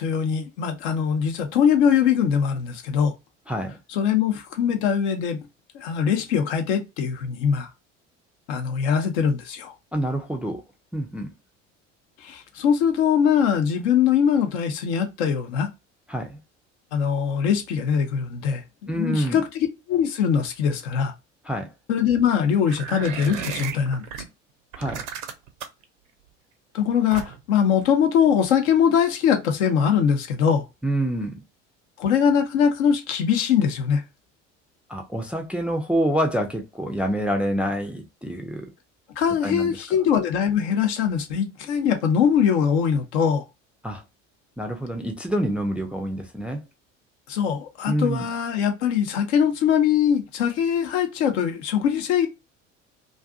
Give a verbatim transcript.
同様に、まあ、あの実は糖尿病予備軍でもあるんですけど、はい、それも含めた上であのレシピを変えてっていうふうに今あのやらせてるんですよ。あ、なるほど。うんうん、そうするとまあ自分の今の体質に合ったような、はい、あのレシピが出てくるんで、うん、比較的料理するのは好きですから、はい、それでまあ料理して食べてるって状態なんです。はい、ところがまあもともとお酒も大好きだったせいもあるんですけど、うん、これがなかなかの厳しいんですよね。あ、お酒の方はじゃあ結構やめられないっていう状態なんですか？頻度はでだいぶ減らしたんですね。いっかいにやっぱ飲む量が多いのと、あ、なるほどね。一度に飲む量が多いんですね。そう、あとはやっぱり酒のつまみ、酒入っちゃうと食事制